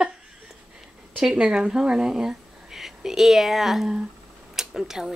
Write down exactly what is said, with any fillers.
Tooting her own horn, ain't you? Yeah. yeah. I'm telling